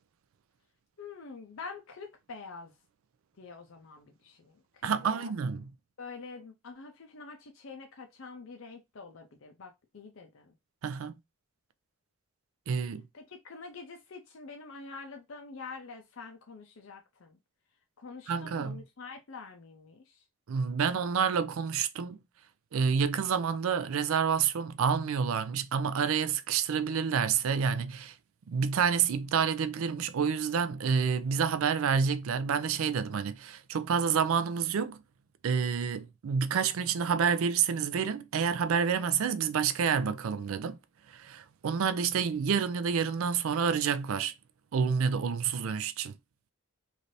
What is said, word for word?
Hmm, ben kırık beyaz diye o zaman bir düşüneyim. Ha, Kırk beyaz. aynen. Böyle hafif nar çiçeğine kaçan bir renk de olabilir. Bak iyi dedin. Aha. E, Peki kına gecesi için benim ayarladığım yerle sen konuşacaktın. Konuştun mu? kanka Müsaitler miymiş? ben onlarla konuştum. E, yakın zamanda rezervasyon almıyorlarmış ama araya sıkıştırabilirlerse yani bir tanesi iptal edebilirmiş. O yüzden e, bize haber verecekler. Ben de şey dedim hani çok fazla zamanımız yok. E, birkaç gün içinde haber verirseniz verin. Eğer haber veremezseniz biz başka yer bakalım dedim. Onlar da işte yarın ya da yarından sonra arayacaklar. Olumlu ya da olumsuz dönüş için.